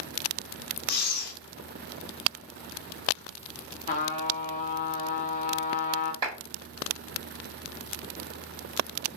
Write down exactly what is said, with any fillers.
(no speech)